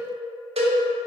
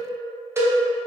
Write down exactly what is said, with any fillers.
(no speech)